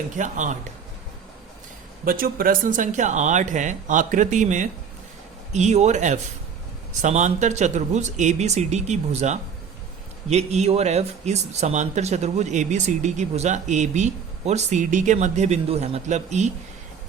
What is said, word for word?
संख्या आठ। बच्चों प्रश्न संख्या आठ है, आकृति में ई और एफ समांतर चतुर्भुज ए बी सी डी की भुजा, ये ई और एफ इस समांतर चतुर्भुज ए बी सी डी की भुजा ए बी और सी डी के मध्य बिंदु है, मतलब ई